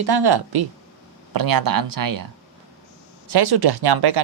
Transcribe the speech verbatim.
ditanggapi pernyataan saya. Saya sudah nyampaikan